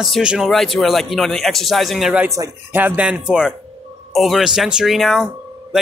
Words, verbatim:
constitutional rights who are like, you know, exercising their rights, like have been for over a century now.